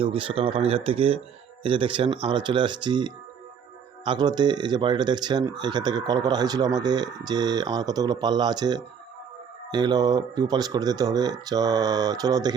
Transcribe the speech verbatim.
Vishwakarma furniture থেকে এই যে দেখছেন আমরা চলে আসছি আগ্রোতে। এই যে বাড়িটা দেখছেন, এখান থেকে কল করা হয়েছিল আমাকে যে আমার কতগুলো পাল্লা আছে, এগুলো পিউ পলিশ করে দিতে হবে। চলো দেখি।